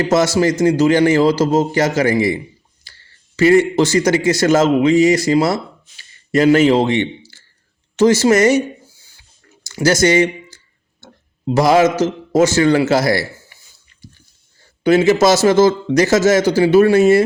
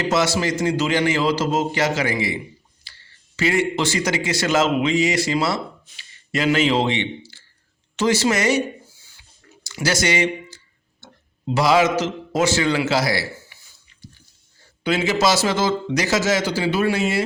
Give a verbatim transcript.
पास में इतनी दूरियां नहीं हो तो वो क्या करेंगे? फिर उसी तरीके से लागू होगी ये सीमा या नहीं होगी? तो इसमें जैसे भारत और श्रीलंका है तो इनके पास में तो देखा जाए तो इतनी दूरी नहीं है,